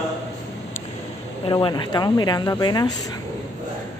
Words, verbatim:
Pero bueno, estamos mirando apenas